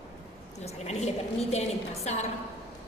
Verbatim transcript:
Los alemanes le permiten el pasar